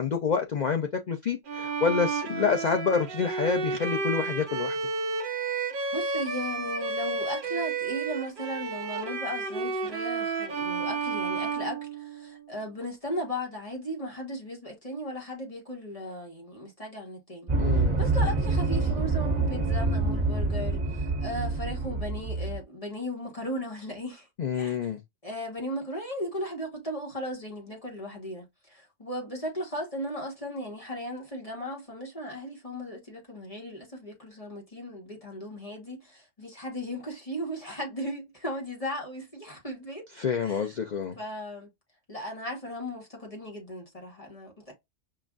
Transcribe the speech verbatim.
عندكم وقت معيّن بتاكلوا فيه والّا س لأ ساعات بقى روتين الحياة بيخلّي كل واحد ياكل لوحده؟ بُص، يعني لو أكلة تقيلة مثلًا، لو معمول بقى صينية فراخ و وأكل يعني أكل، أكل آآ بنستنى بعض عادي، ما حدش بيسبق التاني ولا حد بياكل آه، يعني مستعجل عن التاني. بس لو إمم. أكل خفيف يعني مثلًا معمول بيتزا، معمول برجر، آآ فراخ وبانيه آآ بانيه ومكرونة والّا إيه؟ إمم. آآ بانيه ومكرونة عادي كل واحد بياخد طبق وخلاص يعني بناكل لوحدينا. وبشكل خاص إن أنا أصلًا يعني حاليًا في الجامعة، فمش مع أهلي، فهُم دلوقتي بياكلوا من غيري للأسف، بياكلوا صامتين، البيت عندهم هادي، ما فيش حد بينكش فيه، وما فيش حد بيقعد يزعق ويصيح في البيت. فاهم قصدِك آه. ف لأ، أنا عارفة إن هُم مفتقدينّي جدًا بصراحة، أنا متأكدة.